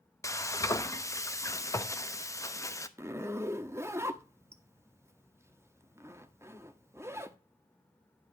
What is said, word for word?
(no speech)